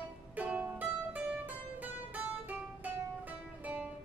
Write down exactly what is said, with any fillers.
(no speech)